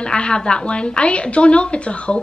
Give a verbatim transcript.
I have that one. I don't know if it's a hope